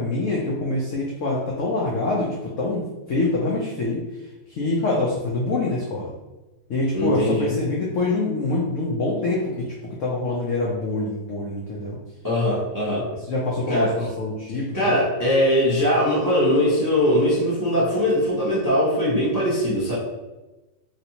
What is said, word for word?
minha que eu comecei, tipo, a tá tão largado, tipo, tão feio, tão realmente feio, que, cara, eu tava sofrendo bullying na escola. E aí, tipo, eu só Entendi. percebi depois de um, muito- de um bom tempo que, tipo, o que tava rolando ali era bullying, bullying, entendeu? Aham, aham. Você já passou por uma Cara, situação do tipo? cara, é, já, mano, no ensino, no ensino funda- funda- fundamental foi bem parecido, sabe?